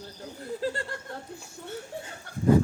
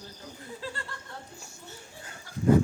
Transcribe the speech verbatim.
Та ти що?